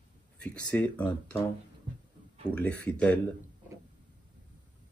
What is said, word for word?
Fixer un temps pour les fidèles